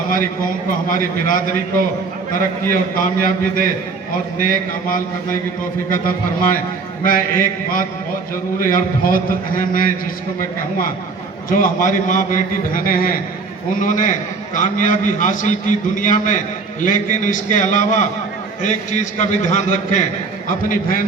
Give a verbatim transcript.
हमारी कौम को, हमारी बिरादरी को तरक्की और कामयाबी दे और नेक अमाल करने की तौफीक अता फरमाए। मैं एक बात बहुत ज़रूरी और बहुत अहम है जिसको मैं कहूँगा, जो हमारी माँ बेटी बहनें हैं उन्होंने कामयाबी हासिल की दुनिया में, लेकिन इसके अलावा एक चीज़ का भी ध्यान रखें, अपनी बहन